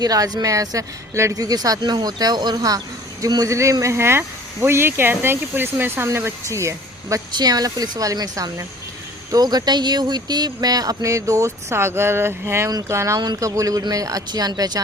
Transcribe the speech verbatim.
राज में ऐसे लड़कियों के साथ में होता है। और हाँ, जो मुजरिम हैं वो ये कहते हैं कि पुलिस मेरे सामने बच्ची है, बच्चे हैं मतलब पुलिस वाले मेरे सामने। तो घटना ये हुई थी, मैं अपने दोस्त सागर हैं उनका नाम, उनका बॉलीवुड में अच्छी जान पहचान